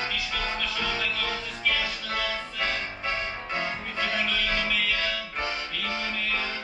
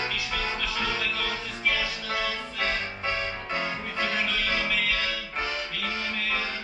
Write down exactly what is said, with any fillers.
(no speech)